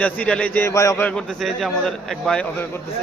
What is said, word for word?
সিরিয়ালে যে ভাই অপেক্ষা করতেছে, যে আমাদের এক ভাই অপেক্ষা করতেছে।